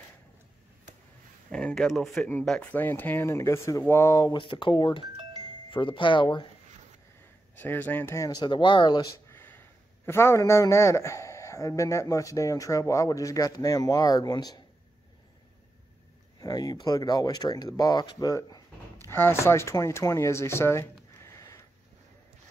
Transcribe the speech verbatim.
And it's got a little fitting back for the antenna, and it goes through the wall with the cord for the power. So here's the antenna. So the wireless, if I would have known that I'd been that much damn trouble, I would have just got the damn wired ones. Now you plug it all the way straight into the box, but hindsight's twenty twenty, as they say.